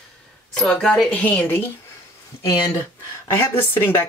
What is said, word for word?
So I've got it handy, and I have this sitting back